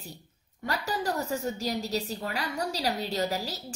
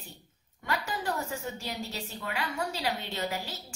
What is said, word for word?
ಮತ್ತೊಂದು ಹೊಸ ಸುದ್ದಿಯೊಂದಿಗೆ ಸಿಗೋಣ ಮುಂದಿನ ವಿಡಿಯೋದಲ್ಲಿ.